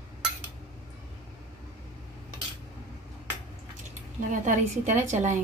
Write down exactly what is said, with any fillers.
लगातार इसी तरह चलाएंगे।